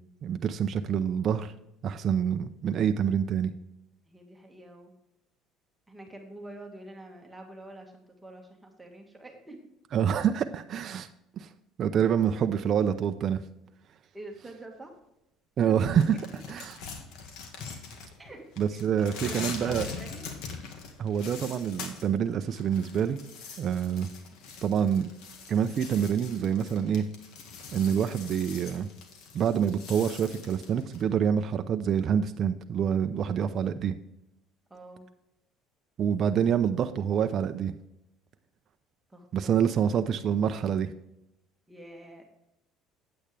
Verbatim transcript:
بترسم شكل الظهر احسن من اي تمرين تاني. هي دي حقيقة و... احنا كان بابا يقعد يقول لنا العبوا العقلة عشان تطولوا عشان احنا قصيرين شوية. اه. لو تقريبا من حبي في العلا طولت انا. ايه ده، تصدق صح. اه. بس آه، في كمان بقى. هو ده طبعا التمرين الاساسي بالنسبه لي. آه، طبعا كمان في تمارين زي مثلا ايه، ان الواحد بي بعد ما بيتطور شويه في الكاليستانكس بيقدر يعمل حركات زي الهاند ستاند اللي هو الواحد يقف على ايديه اه. وبعدين يعمل ضغط وهو واقف على ايديه. ضغط بس انا لسه ما ازاي؟ وصلتش للمرحله دي. ياه.